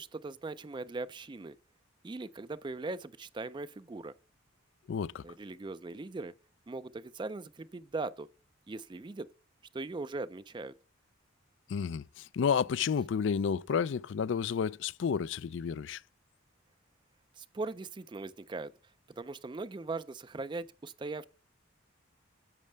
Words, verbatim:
что-то значимое для общины, или когда появляется почитаемая фигура. Вот как. Религиозные лидеры могут официально закрепить дату, если видят, что ее уже отмечают. Мгм. Ну, а почему появление новых праздников надо вызывать споры среди верующих? Споры действительно возникают, потому что многим важно сохранять устояв-